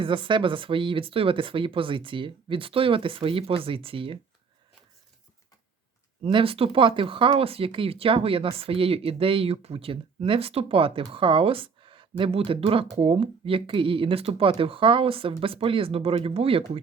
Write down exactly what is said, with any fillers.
За себе, за свої, відстоювати свої позиції. Відстоювати свої позиції. Не вступати в хаос, в який втягує нас своєю ідеєю Путін. Не вступати в хаос, не бути дураком, в який, і не вступати в хаос, в безполезну боротьбу, яку